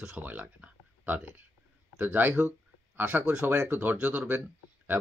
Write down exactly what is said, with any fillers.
তো সময় লাগে না তাদের। তো যাই হোক, আশা করি সবাই একটু ধৈর্য ধরবেন